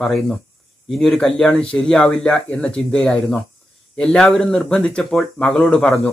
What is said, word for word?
പറയുന്നു. ഇനിയൊരു കല്യാണം ശരിയാവില്ല എന്ന ചിന്തയിലായിരുന്നോ? എല്ലാവരും നിർബന്ധിച്ചപ്പോൾ മകളോട് പറഞ്ഞു,